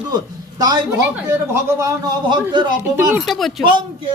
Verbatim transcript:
তাই ভক্তের ভগবান অভক্তের অপমান